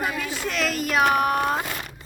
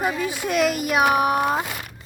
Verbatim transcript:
Bir şey ya.